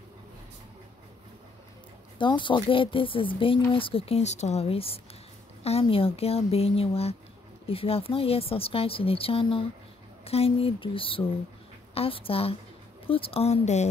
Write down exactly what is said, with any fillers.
Don't forget, this is Benyue's Cooking Stories. I'm your girl Benua. If you have not yet subscribed to the channel, kindly do so. After, put on the